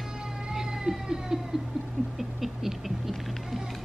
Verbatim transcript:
(no speech)